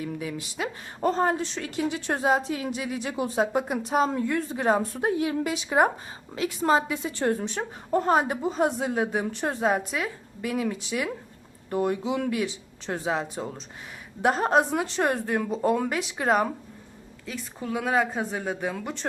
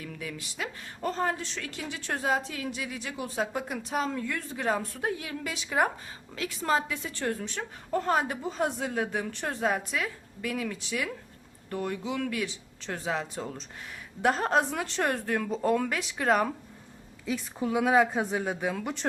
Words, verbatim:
demiştim. O halde şu ikinci çözeltiyi inceleyecek olursak bakın tam yüz gram suda yirmi beş gram X maddesi çözmüşüm. O halde bu hazırladığım çözelti benim için doygun bir çözelti olur. Daha azını çözdüğüm bu on beş gram X kullanarak hazırladığım bu çözelti